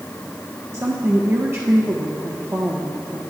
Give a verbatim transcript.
Something irretrievable had fallen